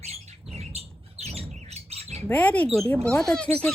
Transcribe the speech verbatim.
very good, ये बहुत अच्छे से